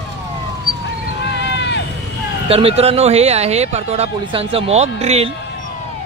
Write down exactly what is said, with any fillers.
तर मित्रांनो, हे आहे परतवाडा पोलिसांचं मॉक ड्रिल.